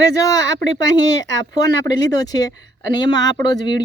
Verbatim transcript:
હવે જો આપણી પાસે આ ફોન આપણે લીધો છે અને એમાં આપણો જ વિડીયો